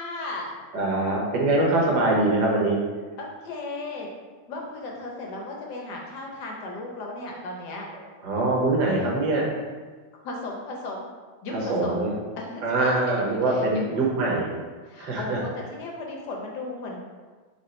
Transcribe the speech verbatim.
ครับเป็นไงบ้างครับสบายดีไหมครับวันนี้โอเคว่าคุยกับเธอเสร็จแล้วว่าจะไปหาข้าวทานกับลูกแล้วเนี่ยตอนเนี้ยอ๋อมื้อไหนครับเนี่ยผสมผสมยุผสมคผสมเอออาใช่นึกว่าเป็นยุคยุคใหม่ อ๋อแต่ที่เนี่ยพอดีฝนมันดูเหมือน